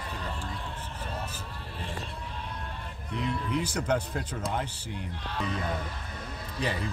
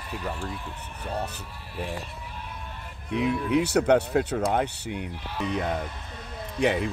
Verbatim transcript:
Rodriguez is awesome. Yeah. He, he's the best pitcher that I've seen. He, uh, yeah, he